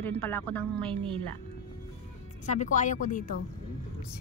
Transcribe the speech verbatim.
rin pala ako ng Maynila. Sabi ko ayaw ko dito.